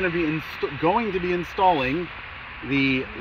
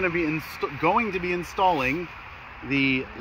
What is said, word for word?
Going to be inst going to be installing the